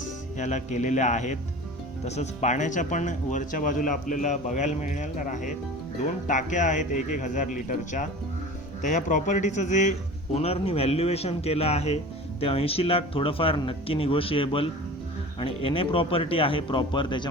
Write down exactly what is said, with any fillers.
ह्याला केलेल्या आहेत. तसंच पाण्याच्या पण वरच्या बाजूला आपल्याला बघायला मिळणार आहेत दोन टाक्या आहेत एक एक हजार लिटरच्या. तर ह्या प्रॉपर्टीचं जे ओनरनी व्हॅल्युएशन केलं आहे ते ऐंशी लाख थोडंफार नक्की निगोशिएबल. आणि एन ए प्रॉपर्टी आहे प्रॉपर, त्याच्या